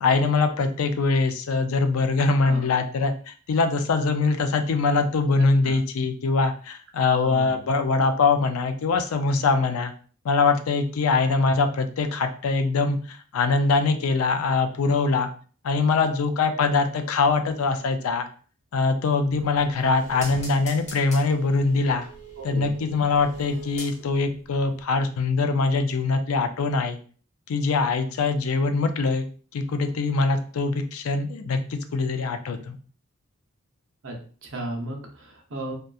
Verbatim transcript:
आईने मला प्रत्येक वेळेस अ, जर बर्गर हां. म्हणला तर तिला जसा जमेल तसा ती मला तो बनवून अच्छा. द्यायची किंवा अ, व ब हां. वडापाव म्हणा किंवा समोसा म्हणा. मला वाटतंय की आईनं माझा प्रत्येक हट्ट एकदम आनंदाने केला अ, पुरवला आणि मला जो काही पदार्थ खावा वाटत असायचा अ, तो अगदी मला घरात आनंदाने आणि प्रेमाने भरून दिला. तर हो. नक्कीच मला वाटतंय की तो एक अ, फार सुंदर माझ्या जीवनातली आठवण आहे, की जे आईचं जेवण म्हटलं की कुठेतरी मला तो बी क्षण नक्कीच कुठेतरी आठवतो. अच्छा. मग अ